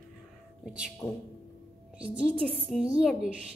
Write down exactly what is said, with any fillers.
Ждите следующий.